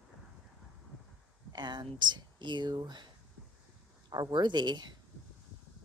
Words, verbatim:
and you are worthy